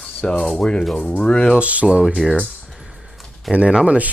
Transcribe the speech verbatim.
So we're gonna go real slow here. And then I'm gonna